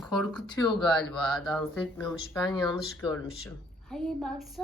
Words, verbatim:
Korkutuyor galiba. Dans etmiyormuş. Ben yanlış görmüşüm. Hayır baksana.